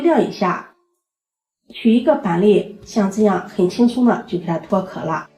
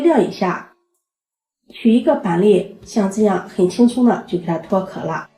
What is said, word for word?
料一下，取一个板栗，像这样很轻松的就给它脱壳了。